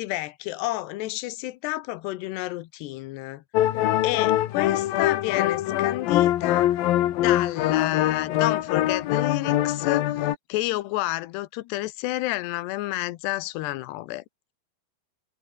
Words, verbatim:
vecchi, ho necessità proprio di una routine e questa viene scandita dal Don't Forget the Lyrics che io guardo tutte le sere alle nove e mezza sulla nove.